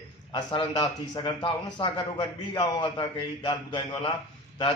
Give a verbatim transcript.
asal ndak ti sagan taun sagar ugat bi awal ta kai dal budain wala